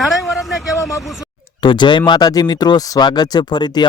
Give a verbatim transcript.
ચારેય વર્ગને કહેવા માંગુ છું। તો જય માતાજી મિત્રો, સ્વાગત છે ફરીથી